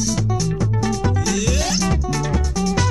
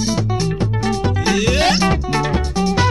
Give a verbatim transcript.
(no speech)